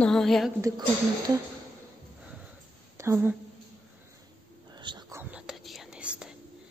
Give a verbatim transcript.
Ayak komnata. Tamam.